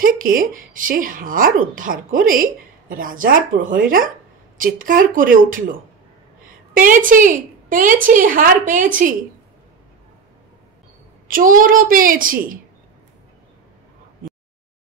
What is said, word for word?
থেকে সে হার উদ্ধার করেই রাজার প্রহরীরা চিৎকার করে উঠল, পেয়েছি পেয়েছি হার পেয়েছি, চোরও পেয়েছি।